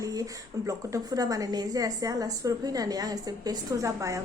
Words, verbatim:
ब्लगखौथ' फुरा बानायनाय जायासै आलासिफोर फैनानै आं एसे बेस्थ' जाबाय